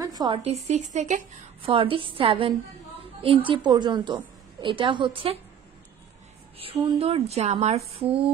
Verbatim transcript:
Forty six থেকে forty seven ইঞ্চি পর্যন্ত। এটা হচ্ছে সুন্দর জামার ফুল